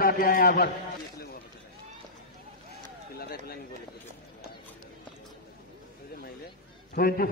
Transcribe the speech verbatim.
यहाँ पर ट्वेंटी